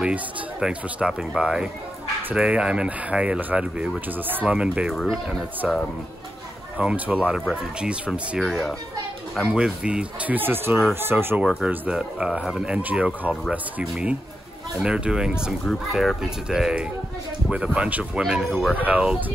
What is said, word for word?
Least, thanks for stopping by. Today I'm in Hayy al-Gharbi, which is a slum in Beirut, and it's um, home to a lot of refugees from Syria. I'm with the two sister social workers that uh, have an N G O called Rescue Me, and they're doing some group therapy today with a bunch of women who were held